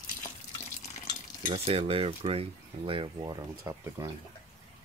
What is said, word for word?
Did I say a layer of grain? A layer of water on top of the grain.